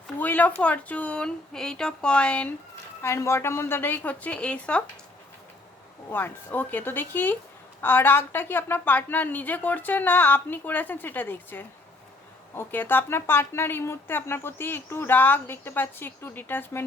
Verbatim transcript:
Wheel of Fortune, eight of coin and bottom of the deck হচ্ছে S of wands. ওকে, তো দেখি রাগটা কি আপনার পার্টনার নিজে করছে না আপনি করেছেন সেটা দেখছেন। ওকে, তো আপনার পার্টনার এই মুহূর্তে আপনার প্রতি একটু রাগ দেখতে পাচ্ছি, একটু ডিটাচমেন্ট